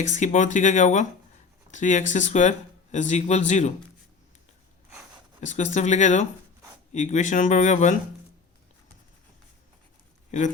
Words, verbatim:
X की power three का क्या होगा, three x square is equal zero. इसको इस तरफ लेके जाओ, इक्वेशन नंबर हो गया वन।